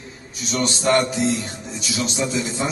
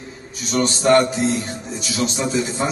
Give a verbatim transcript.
ci sono stati, ci sono state le fasi